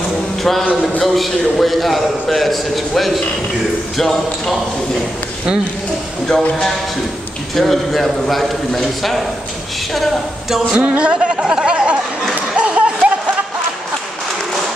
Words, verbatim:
trying to negotiate a way out of a bad situation. Don't talk to him. Mm. You don't have to. He tells you you have the right to remain silent. Shut up. Don't talk.